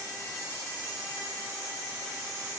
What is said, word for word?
(no speech)